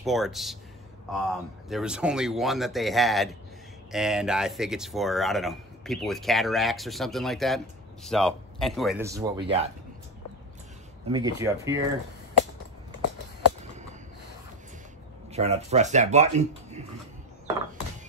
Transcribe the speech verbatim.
Sports. Um, there was only one that they had, and I think it's for, I don't know, people with cataracts or something like that. So anyway, this is what we got. Let me get you up here. Try not to press that button.